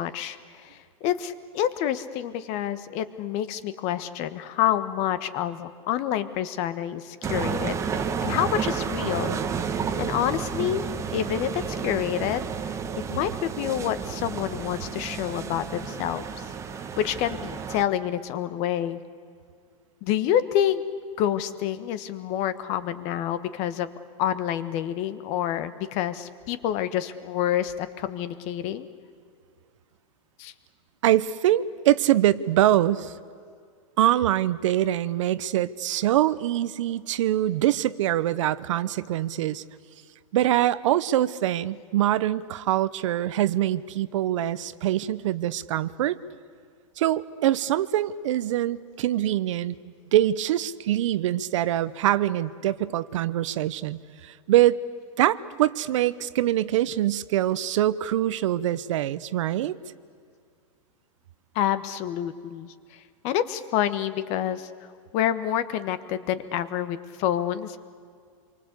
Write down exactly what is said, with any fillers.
much. It's interesting because it makes me question how much of online persona is curated, how much is real. And honestly, even if it's curated, it might reveal what someone wants to show about themselves, which can be telling in its own way. Do you think ghosting is more common now because of online dating or because people are just worse at communicating? I think it's a bit both. Online dating makes it so easy to disappear without consequences. But I also think modern culture has made people less patient with discomfort. So if something isn't convenient, they just leave instead of having a difficult conversation. But that what makes communication skills so crucial these days, right? Absolutely. And it's funny because we're more connected than ever with phones